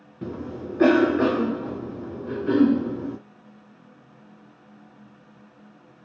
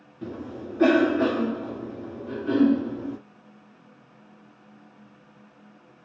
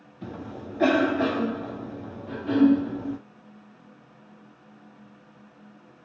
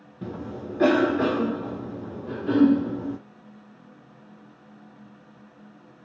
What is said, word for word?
(no speech)